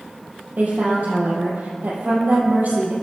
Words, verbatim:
They found, however, that from that mercy